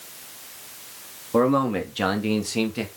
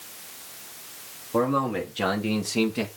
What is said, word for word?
For a moment, John Dean seemed to